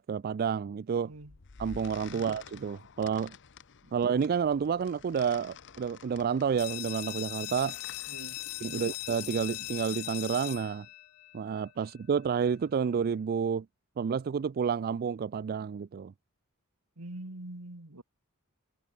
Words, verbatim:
ke Padang. Itu Hmm. kampung orang tua gitu. Kalau kalau ini kan orang tua kan aku udah udah udah merantau ya, udah merantau ke Jakarta, Hmm. ting- udah eh, tinggal di- tinggal di Tangerang. Nah, ma- pas itu terakhir itu tahun dua ribu delapan belas tuh aku tuh pulang kampung ke Padang gitu. Hmm.